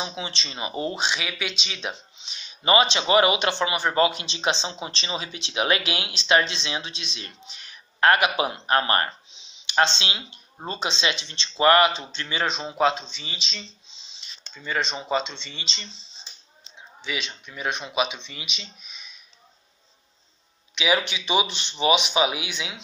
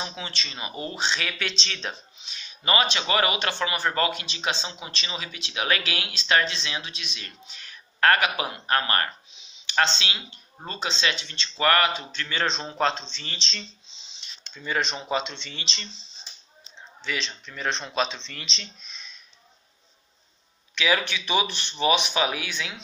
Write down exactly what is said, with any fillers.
contínua ou repetida. Note agora outra forma verbal que indica ação contínua ou repetida. Legen, estar dizendo, dizer. Agapan, amar. Assim, Lucas sete, vinte e quatro, primeiro João quatro, vinte. primeiro João quatro, vinte. Veja, primeiro João quatro, vinte. Quero que todos vós faleis em